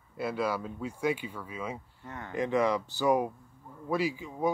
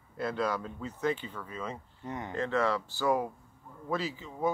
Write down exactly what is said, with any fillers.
and um, and we thank you for viewing. Yeah. And uh, so, what do you what